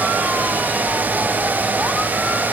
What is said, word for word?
(no speech)